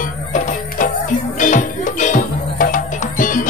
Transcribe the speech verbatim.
(no speech)